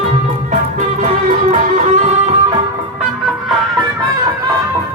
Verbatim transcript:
(no speech)